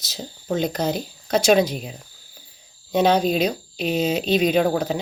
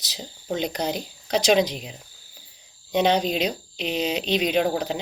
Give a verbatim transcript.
പുള്ളിക്കാരി കച്ചവടം ചെയ്യുകയായിരുന്നു. ഞാൻ ആ വീഡിയോ ഈ വീഡിയോയുടെ കൂടെ തന്നെ